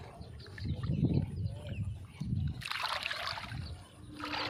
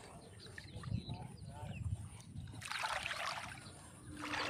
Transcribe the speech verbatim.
(no speech)